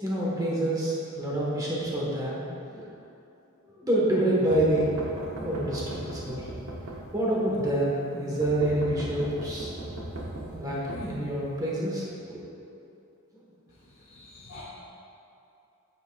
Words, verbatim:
In our places, a lot of bishops are there, but divided by the our district itself. What about there? Is there any bishops like in your places?